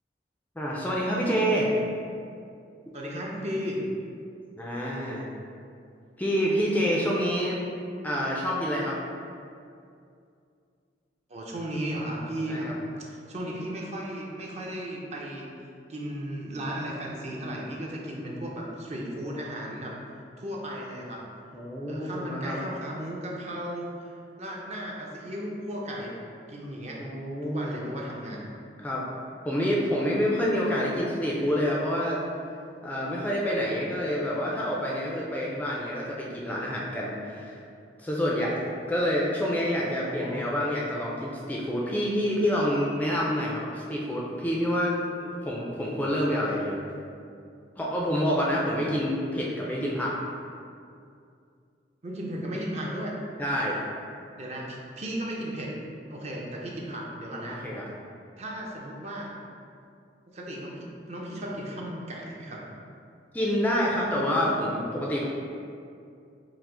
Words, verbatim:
อ่าสวัสดีครับพี่เจสวัสดีครับคุณพี่อ่าพี่พี่เจช่วงนี้อ่าชอบกินอะไรครับโอ้ช่วงนี้เหรอครับพี่แบบใช่ครับช่วงนี้พี่ไม่ค่อยไม่ค่อยได้ไปกินร้านอะไรแฟนซีเท่าไหร่พี่ก็จะกินเป็นพวกแบบสตรีทฟู้ดอาหารแบบทั่วไปเลยครับโอ้เออข้าวมันไก่นะครับข้าวขาหมูกะเพราราดหน้าผัดซีอิ๊วคั่วไก่กินอย่างเงี้ยโอ้ทุกวันเลยเพราะว่าทำงานครับผมนี่ผมนี่ไม่ค่อยมีโอกาสได้กินสตรีทฟู้ดเลยครับเพราะว่าเอ่อไม่ค่อยได้ไปไหนก็เลยแบบว่าถ้าออกไปเนี่ยก็คือไปกับที่บ้านเนี่ยก็จะไปกินร้านอาหารกันส่วนส่วนใหญ่ก็เลยช่วงนี้อยากจะเปลี่ยนแนวบ้างอยากจะลองกินสตรีทฟู้ดพี่พี่พี่ลองแนะนำหน่อยครับสตรีทฟู้ดพี่พี่ว่าผมผมควรเริ่มไปอะไรดีครับเพราะเอาผมบอกก่อนนะผมไม่กินเผ็ดกับไม่กินผัก ไม่กินเผ็ดก็ไม่กินผักด้วยได้เดี๋ยวนะพี่พี่ก็ไม่กินเผ็ดโอเคแต่พี่กินผักเดี๋ยวก่อนนะโอเคครับถ้าสมมุติว่าปกติน้องพี่น้องพี่ชอบกินข้าวมันไก่ไหมครับ กินได้ครับแต่ว่าผมปกติ